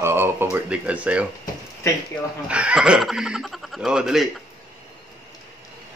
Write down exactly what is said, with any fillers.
Oo, pa-birthday card sa'yo. Thank you. Oo, dali.